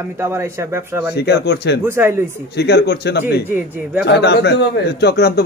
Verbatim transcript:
আমি তো আবার এসে ব্যবসা বাণিজ্য স্বীকার করছেন, গুছাই লইছি। স্বীকার করছেন আপনি? জি জি জি, ব্যবসা চক্রান্ত